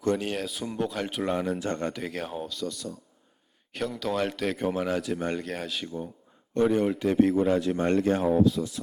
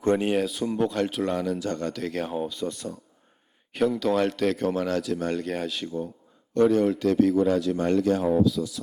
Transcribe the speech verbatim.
권위에 순복할 줄 아는 자가 되게 하옵소서. 형통할 때 교만하지 말게 하시고 어려울 때 비굴하지 말게 하옵소서.